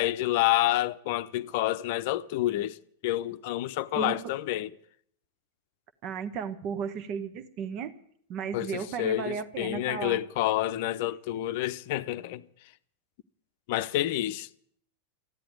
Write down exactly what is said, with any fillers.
sair de lá com a glicose nas alturas. Eu amo chocolate Nossa. também. Ah, então, com o rosto cheio de espinha, mas Rosto deu para cheio de valer a pena espinha, estar lá. glicose nas alturas. Mas feliz.